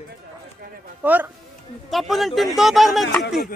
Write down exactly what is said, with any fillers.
और opponent team दो बार match जीती।